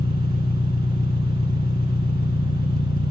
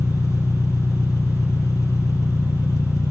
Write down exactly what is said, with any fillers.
(no speech)